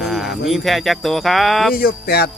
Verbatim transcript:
มีแพะจักตัวครับมีอยู่แปด